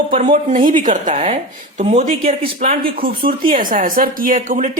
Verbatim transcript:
promote नहीं भी करता है तो मोदी केयर किस प्लान की खूबसूरती ऐसा है सर कि यह कम्युनिटी